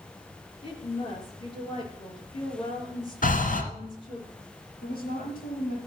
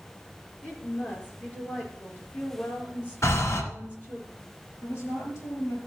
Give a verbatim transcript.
It must be delightful to feel well and strong for one's children. It was not until the